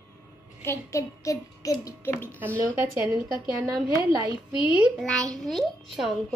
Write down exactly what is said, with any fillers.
हम लोगों का चैनल का क्या नाम है? Life with life with Shankar.